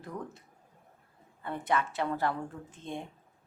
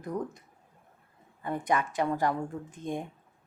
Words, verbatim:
দুধ আমি চার চামচ আমুল দুধ দিয়ে